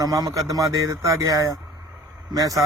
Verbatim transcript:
ਨਵਾਂ ਮੁਕੱਦਮਾ ਦੇ ਦਿੱਤਾ ਗਿਆ ਆ। ਮੈਂ